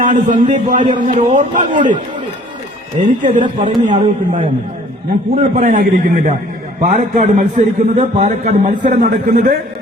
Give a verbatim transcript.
സന്ദീപ് വാര്യർ എന്നൊരു ഓർമ്മ കൂടി എനിക്കെതിരെ പറയുന്ന ആളുകൾക്കുണ്ടായാണ്. ഞാൻ കൂടുതൽ പറയാൻ ആഗ്രഹിക്കുന്നില്ല. പാലക്കാട് മത്സരിക്കുന്നത്, പാലക്കാട് മത്സരം നടക്കുന്നത്